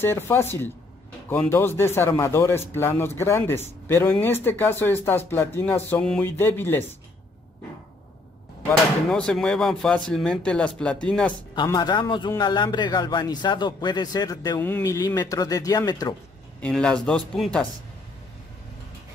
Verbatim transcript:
ser fácil, con dos desarmadores planos grandes, pero en este caso estas platinas son muy débiles. Para que no se muevan fácilmente las platinas, amarramos un alambre galvanizado, puede ser de un milímetro de diámetro, en las dos puntas.